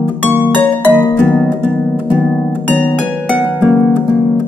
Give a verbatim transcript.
(no speech)